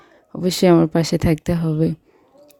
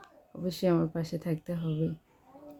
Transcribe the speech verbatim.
অবশ্যই আমার পাশে থাকতে হবে।